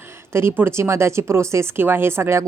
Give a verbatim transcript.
तर ही पुढची मधाची प्रोसेस किंवा हे सगळ्या